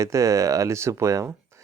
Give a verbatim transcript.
అయితే అలిసిపోయాము.